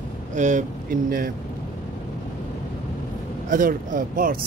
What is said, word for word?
uh, in uh, other uh, parts